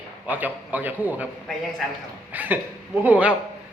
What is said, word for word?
ออกจากออกจากคู่ครับไปยังสันครับมูครับ